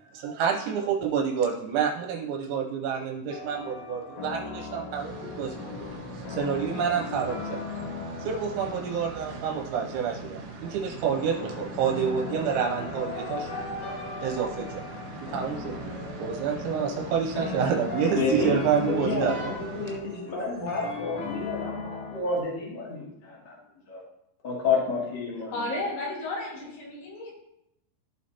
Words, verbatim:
اصلا هر کی میخورد به بادیگاردی. محمود اگه بادیگاردی رو برنمی‌داشت من بادیگاردی رو برمی‌داشتم، همه خوب بازی می‌کردم. سناریوی منم خراب شد. چرا گفت من بادیگاردم؟ من متوجه نشدم. این که داشت تارگت می‌خورد. خادعودی هم به روند تارگتاش اضافه کرد. تموم شد. بازی هم شد من اصلا کاریش نکردم. یه استیکر بند بازی دارم. معادلی بازی می‌کردن اونجا. با کارت مافیایی. آره ولی داره اینجوری که میگی